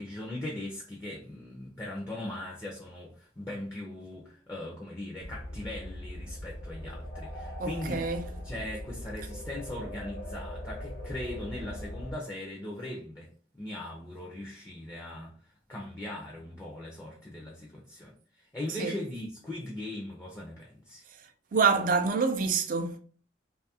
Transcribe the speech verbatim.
ci sono i tedeschi che mh, per antonomasia sono ben più, eh, come dire, cattivelli rispetto agli altri. Quindi Ok. c'è questa resistenza organizzata che credo nella seconda serie dovrebbe, mi auguro, riuscire a cambiare un po' le sorti della situazione. E invece Sì. di Squid Game cosa ne pensi? Guarda, non l'ho visto.